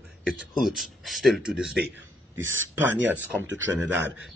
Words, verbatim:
It hurts still to this day. The Spaniards come to Trinidad.